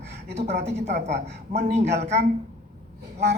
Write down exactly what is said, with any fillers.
Itu berarti kita apa? Meninggalkan larangan.